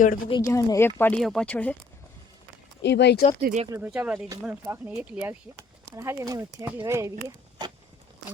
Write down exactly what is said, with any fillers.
દોડ પકી ગયા ને એક પાડીઓ પાછળ છે એ ભાઈ ચોકતી એકલો ભાઈ ચાલવા દીધી મને આંખને એકલી આવશે અને હાજર નહીં છે એટલી રહી આવી છે